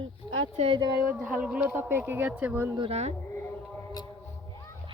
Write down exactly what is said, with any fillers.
আচ্ছা, এই জায়গায় ঝালগুলো তো পেকে গেছে বন্ধুরা।